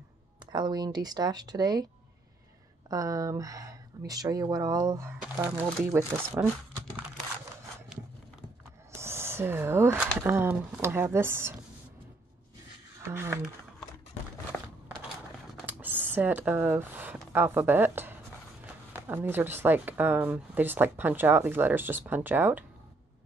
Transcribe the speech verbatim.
Halloween de-stash today. Um, let me show you what all um, will be with this one. So, um, we'll have this um, set of alphabet. Um, these are just like, um, they just like punch out, these letters just punch out.